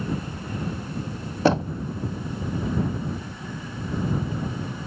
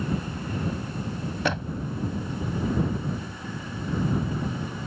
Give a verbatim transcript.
(no speech)